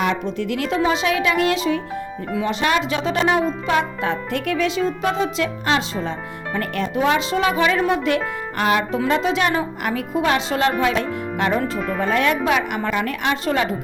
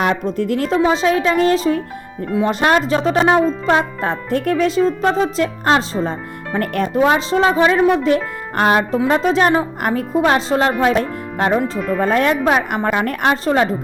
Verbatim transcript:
আর প্রতিদিনই তো মশারি টাঙিয়ে শুই। মশার যতটা না উৎপাত তার থেকে বেশি উৎপাত হচ্ছে আরশোলার। মানে এত আরশোলা ঘরের মধ্যে। আর তোমরা তো জানো আমি খুব আরশোলার ভয় পাই, কারণ ছোটবেলায় একবার আমার কানে আরশোলা ঢুকে